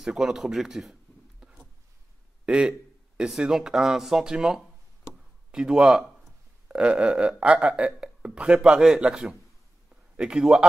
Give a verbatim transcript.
C'est quoi notre objectif? Et, et c'est donc un sentiment qui doit euh, euh, euh, préparer l'action et qui doit